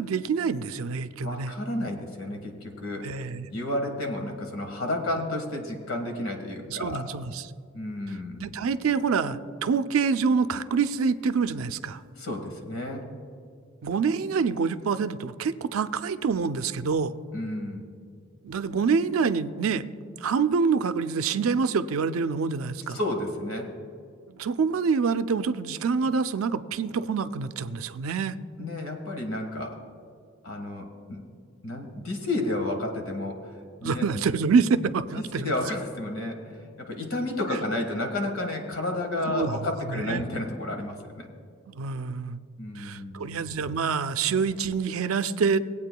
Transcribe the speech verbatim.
できないんですよね、結局ね。わからないですよね、結局。ええ。言われてもなんかその肌感として実感できないというそうなんか。そうなんす。うーで、ん。大抵ほら、統計上の確率で言ってくるじゃないですか。そうですね。ごねん以内にごじゅっパーセントって結構高いと思うんですけど、うん。だってごねん以内にね、半分の確率で死んじゃいますよって言われてるようなもんじゃないですか。そうですね。そこまで言われてもちょっと時間が経つとなんかピンとこなくなっちゃうんですよね。ね、やっぱりなんか、あの、ん、なん理性では分かってても、ね、そうなんですよ。理性で分かっ理性てるんですよ。では分かっててもね、やっぱ痛みとかがないとなかなかね、体がそうなんで分かってくれないすね。みたいなところありますよね。うーん。うーん。とりあえずじゃあ、まあ、週いちに減らして